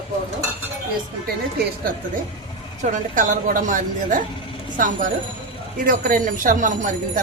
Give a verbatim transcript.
వేసుకుంటేనే టేస్ట్ వస్తుంది. చూడండి కలర్ కూడా మారింది కదా సాంబారు. ఇది ఒక రెండు నిమిషాలు మనం మరిగిన